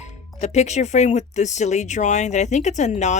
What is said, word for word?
the picture frame with the silly drawing that I think it's a nod